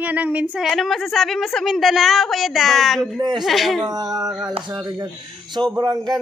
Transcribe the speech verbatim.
Yan ang mensahe. Ano masasabi mo sa Mindanao, Kuya Dang? My goodness, mga kalas natin yan. Sobrang ganda.